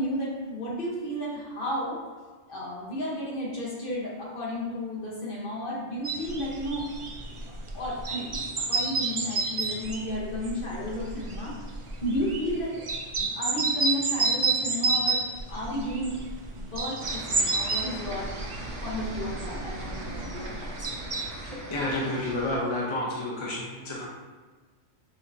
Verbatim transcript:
you that what do you feel that how uh, we are getting adjusted according to the cinema, or do you feel that you know, or I mean, according to me, I feel that you know we are becoming shadows of cinema. Do you feel that are we becoming a shadow of cinema, or are we giving birth to cinema? What is your point of view on that? Yeah, I would like to answer your question. It's a